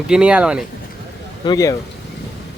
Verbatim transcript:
ગીની હાલવાની શું કેવું